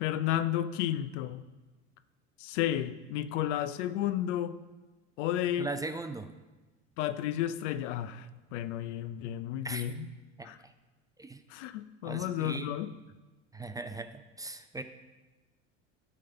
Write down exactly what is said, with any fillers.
Fernando quinto, C. Nicolás segundo o La D. segundo. Patricio Estrella. Ah, bueno, bien, bien, muy bien. Vamos dos, Así. dos. Bueno,